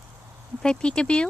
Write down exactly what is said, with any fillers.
Play peekaboo?